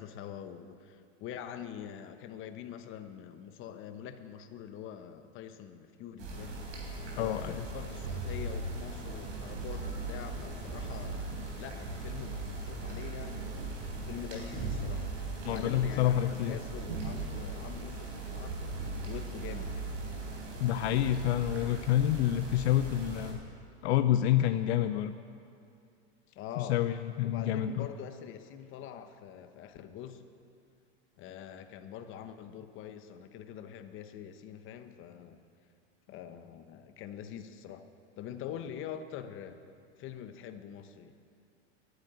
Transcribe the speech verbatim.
سوا ويعني كانوا جايبين مثلا ملاكم مشهور اللي هو تايسون فيوري اه ايوه في السعوديه وفي مصر وفي وبتاع. بصراحه لا فيلم مصروف عليه يعني فيلم لذيذ الصراحه. ما بالك بصراحه كتير دويتو جامد. ده حقيقي فعلا، وكمان الفيشاوي في ال- اول جزئين كان جامد برضه. اه فيشاوي يعني كان وبعدين جامد برضه. برضو آسر ياسين طلع في, في آخر جزء. آه كان برضو عمل دور كويس، انا كده كده بحب ياسر ياسين فاهم. ف ف- كان لذيذ الصراحة. طب انت قول لي ايه اكتر فيلم بتحبه مصري؟